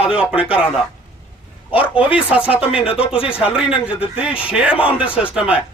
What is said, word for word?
ਦਿਓ ਆਪਣੇ ਘਰਾਂ ਦਾ, ਔਰ ਉਹ ਵੀ ਸੱਤ ਸੱਤ ਮਹੀਨੇ ਤੋਂ ਤੁਸੀਂ ਸੈਲਰੀ ਨਹੀਂ ਦਿੱਤੀ। ਸ਼ੇਮ ਔਨ ਦਿਸ ਸਿਸਟਮ ਹੈ।